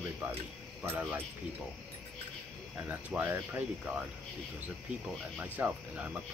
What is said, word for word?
everybody, but I like people. And that's why I pray to God, because of people and myself, and I'm a